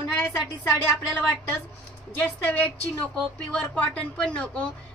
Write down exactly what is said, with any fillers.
उन्हाळ्यासाठी साडी आपल्याला वाटतंच जास्त वेटची नको, प्युअर कॉटन पण नको,